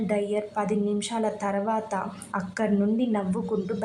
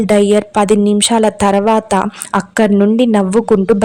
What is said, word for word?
dryer పది నిమిషాల తర్వాత అక్కడి నుండి నవ్వుకుంటూ